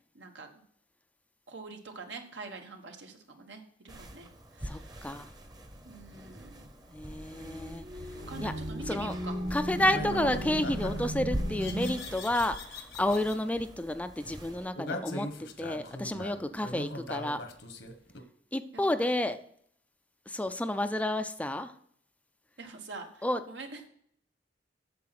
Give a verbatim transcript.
なんか小売りとかね、海外に販売してる人とかもねいるもんね。そっか。うん、へえ。いや、そのカフェ代とかが経費で落とせるっていうメリットは青色のメリットだなって自分の中で思ってて、私もよくカフェ行くから。一方でそう、その煩わしさをごめんね